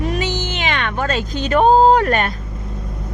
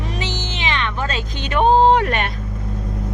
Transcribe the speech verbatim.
เนี่ยบ่ได้ขี่โดนแหละ